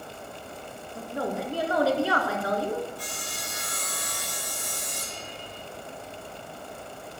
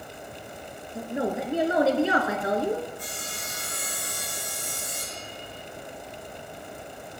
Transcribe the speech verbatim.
No, let me alone and be off, I tell you.